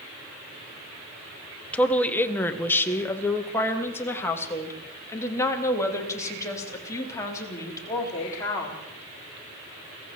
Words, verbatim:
Totally ignorant was she of the requirements of a household, and did not know whether to suggest a few pounds of meat or a whole cow.